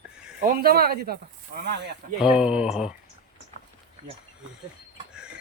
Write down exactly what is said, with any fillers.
ओम जमा का तिथं आता हो हो